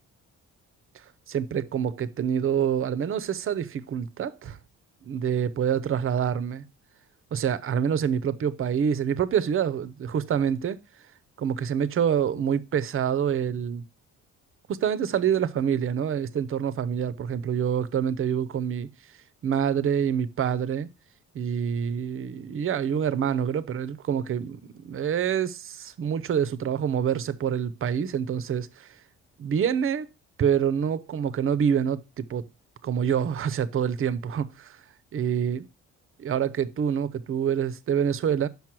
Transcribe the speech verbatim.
Siempre como que he tenido al menos esa dificultad de poder trasladarme. O sea, al menos en mi propio país, en mi propia ciudad, justamente, como que se me ha hecho muy pesado el justamente salir de la familia, ¿no? Este entorno familiar. Por ejemplo, yo actualmente vivo con mi madre y mi padre y, y ya, y un hermano, creo, pero él como que es mucho de su trabajo moverse por el país, entonces viene, pero no como que no vive, ¿no? Tipo como yo, o sea, todo el tiempo. Y, y ahora que tú, ¿no? Que tú eres de Venezuela.